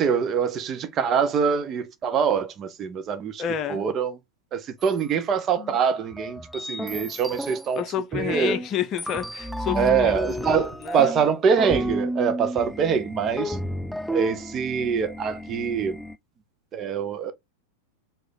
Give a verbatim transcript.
eu, eu assisti de casa e tava ótimo, assim, meus amigos que é. foram, assim, todo, ninguém foi assaltado, ninguém, tipo assim, eles realmente estão... Passou perrengue, é, pa, passaram perrengue, é, passaram perrengue, mas esse aqui, é,